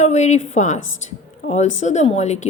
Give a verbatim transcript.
are very fast. Also, the molecule